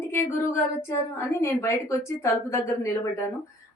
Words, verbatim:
ఇంటికే గురువు గారు వచ్చారు అని నేను బయటకు వచ్చి తలుపు దగ్గర నిలబడ్డాను.